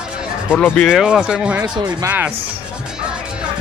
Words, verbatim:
Por los videos hacemos eso y más.